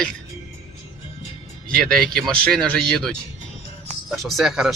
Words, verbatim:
Є деякі машини вже їдуть, так що все хорошо.